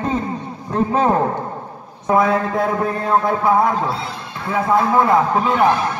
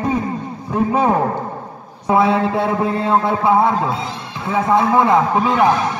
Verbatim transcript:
Primo. So ayan ni Terbo yung kay Pahardo. Sinasahin muna, tumira.